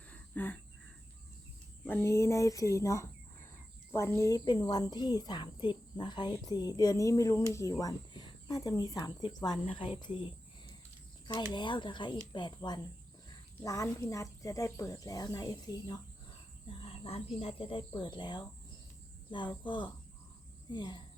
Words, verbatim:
นะวันนี้ใน เอฟ ซี เนาะวันนี้เป็นวันที่สามสิบนะคะ เอฟ ซี เดือนนี้ไม่รู้มีกี่วันน่าจะมีสามสิบวันนะคะ เอฟ ซี ใกล้แล้วนะคะอีกแปดวันร้านพี่นัทจะได้เปิดแล้วนะ เอฟ ซี เนาะนะคะร้านพี่นัทจะได้เปิดแล้วเราก็เนี่ย